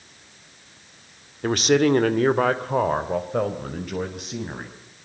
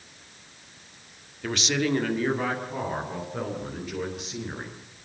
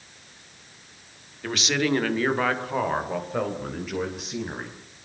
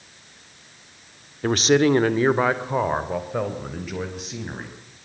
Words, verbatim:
They were sitting in a nearby car while Feldman enjoyed the scenery.